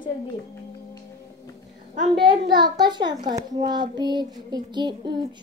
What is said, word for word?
bir. Ben benim de arkadaşlar kartım var. bir, iki, üç,